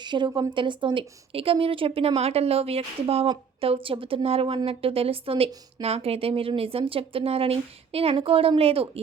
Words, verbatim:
రూపం తెలుస్తోంది. ఇక మీరు చెప్పిన మాటల్లో విరక్తి భావంతో చెబుతున్నారు అన్నట్టు తెలుస్తుంది. నాకైతే మీరు నిజం చెప్తున్నారని నేను అనుకోవడం లేదు.